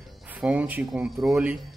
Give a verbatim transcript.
fonte, controle